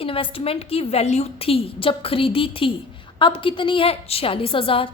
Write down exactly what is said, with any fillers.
Investment की value थी जब खरीदी थी, अब कितनी है छियालीस हज़ार।